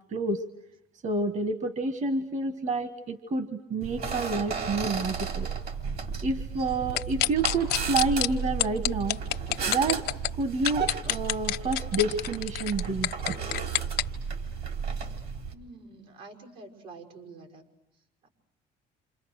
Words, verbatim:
close. So teleportation feels like it could make our life more magical. If uh, if you could fly anywhere right now, where could you uh, first destination be? Hmm, I think I'd fly to Ladakh.